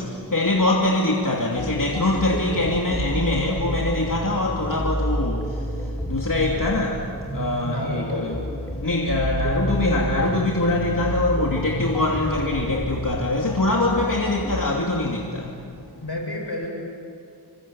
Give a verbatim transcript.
पहले बहुत पहले देखता था, जैसे डेथ नोट करके एक एनीमे एनीमे है वो मैंने देखा था, और थोड़ा बहुत वो दूसरा एक था ना एक नहीं नारुतो भी, हाँ नारुतो भी थोड़ा देखा था, और वो डिटेक्टिव कॉर्नर करके डिटेक्टिव का था, वैसे थोड़ा बहुत मैं पहले देखता था, अभी तो नहीं देखता। मैं भी पहले